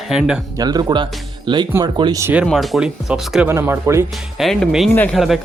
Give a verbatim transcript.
And ಎಲ್ಲರೂ ಕೂಡ like ಮಾಡ್ಕೊಳ್ಳಿ, ಶೇರ್ ಮಾಡ್ಕೊಳ್ಳಿ, ಸಬ್ಸ್ಕ್ರೈಬನ್ನು ಮಾಡ್ಕೊಳ್ಳಿ. ಆ್ಯಂಡ್ ಮೇಯ್ನಾಗಿ ಹೇಳಬೇಕು